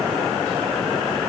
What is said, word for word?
(no speech)